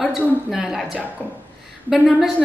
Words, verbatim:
अर्जुन न लाजाको बरनामज